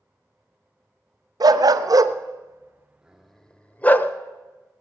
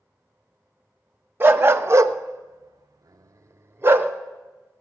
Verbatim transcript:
(no speech)